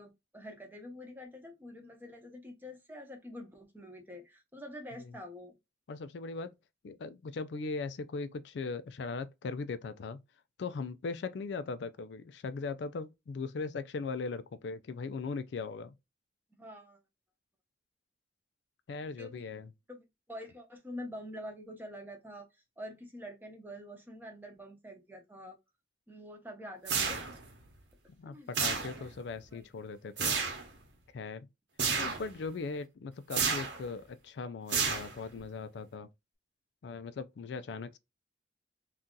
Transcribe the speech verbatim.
हरकतें भी पूरी करते थे, पूरे मज़े लेते थे टीचर्स से और सबकी गुड बुक्स में भी थे। तो सबसे बेस्ट जी। था वो। और सबसे बड़ी बात कि अ, जब ये ऐसे कोई कुछ शरारत कर भी देता था, तो हम पे शक नहीं जाता था कभी, शक जाता था दूसरे सेक्शन वाले लड़कों पे कि भाई उन्होंने किया होगा। हाँ, खैर जो भी है। तो बॉयज वॉशरूम में बम लगा के कोई चला गया था और किसी लड़के ने गर्ल वॉशरूम के अंदर बम फेंक दिया था। वो सब याद है मुझे। अब पटाखे तो सब ऐसे ही छोड़ देते थे। खैर, बट जो भी है मतलब काफ़ी एक अच्छा माहौल था, बहुत मज़ा आता था। अ, मतलब मुझे अचानक